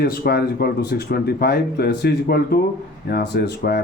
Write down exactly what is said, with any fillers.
square is equal to six twenty five, तो S is equal to यहाँ से square